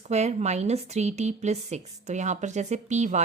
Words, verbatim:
Square minus three T plus six. तो यहाँ पर जैसे पी वाई